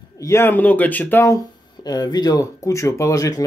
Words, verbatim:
Я много читал, видел кучу положительных